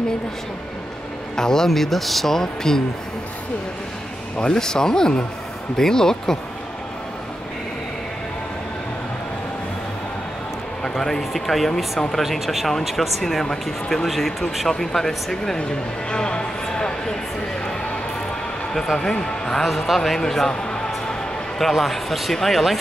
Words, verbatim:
Alameda Shopping. Alameda Shopping. Muito feio. Olha só, mano. Bem louco. Agora aí fica aí a missão pra gente achar onde que é o cinema aqui, que pelo jeito o shopping parece ser grande, mano. Ah lá, esse próprio cinema. Já tá vendo? Ah, já tá vendo já. Pra lá, tá cheio. Aí, ó, lá em